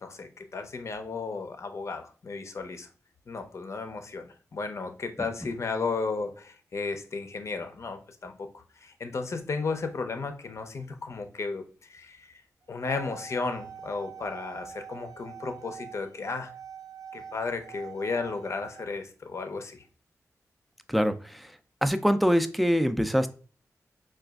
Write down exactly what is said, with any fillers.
No sé, ¿qué tal si me hago abogado? Me visualizo. No, pues no me emociona. Bueno, ¿qué tal si me hago este ingeniero? No, pues tampoco. Entonces tengo ese problema que no siento como que una emoción o para hacer como que un propósito de que, ah, qué padre que voy a lograr hacer esto o algo así. Claro. ¿Hace cuánto es que empezaste